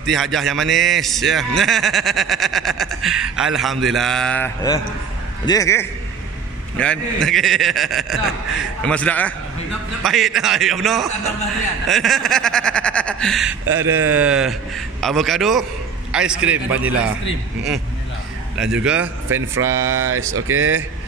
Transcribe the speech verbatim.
Ti hajah yang manis ya. Alhamdulillah. Ya. Okey okey. Kan? Okey. Memang sedap ah. Pahit ah, ya benar. Ada avocado, aiskrim vanila. Hmm. Dan juga french fries, okey.